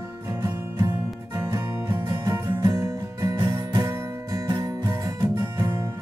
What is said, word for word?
(no speech)